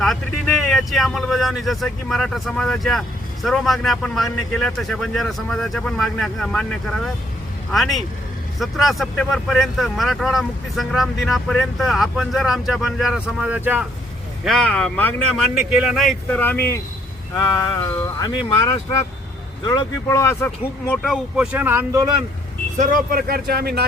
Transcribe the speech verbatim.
तातडीने याची अंमलबजावणी, जसं की मराठा समाजाच्या सर्व मागण्या आपण मान्य केल्या तशा बंजारा समाजाच्या पण मागण्या मान्य कराव्यात आणि सतरा सप्टेंबर पर्यंत मराठवाडा मुक्ती संग्राम दिनापर्यंत आपण जर आमच्या बंजारा समाजाच्या ह्या मागण्या मान्य केल्या नाहीत तर आम्ही आम्ही महाराष्ट्रात जळो की पळो असं खूप मोठं उपोषण आंदोलन सर्व प्रकारचे आम्ही